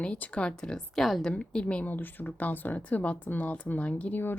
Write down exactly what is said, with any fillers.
çıkartırız. Geldim. İlmeğimi oluşturduktan sonra tığ battının altından giriyorum.